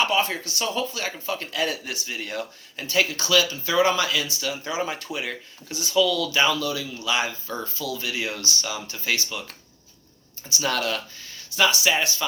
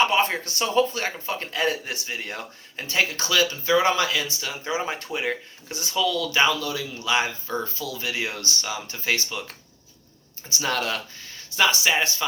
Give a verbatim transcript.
I'm off here because so hopefully I can fucking edit this video and take a clip and throw it on my Insta and throw it on my Twitter, because this whole downloading live or full videos um, to Facebook, it's not a, it's not satisfying.